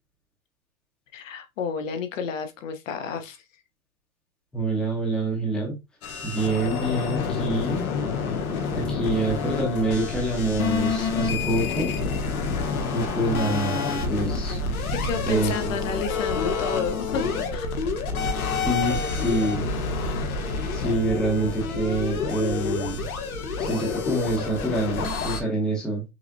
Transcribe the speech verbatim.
Hola Nicolás, ¿cómo estás? Hola, hola Ángela. Bien, bien, aquí, aquí acordándome de lo que hablamos hace poco y pues nada, pues Me quedo eh, pensando, analizando todo. sí, sí, sí, realmente que eh, siento que como es natural pensar en eso.